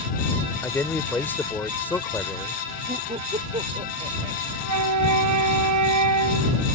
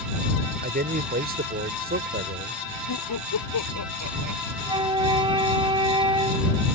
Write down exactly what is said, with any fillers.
I then replaced the board so cleverly.